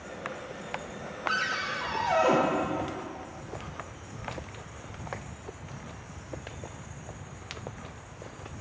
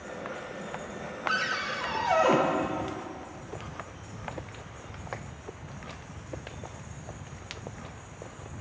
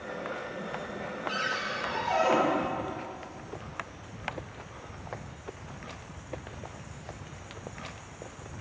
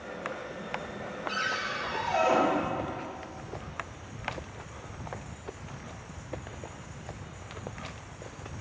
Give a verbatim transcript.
(no speech)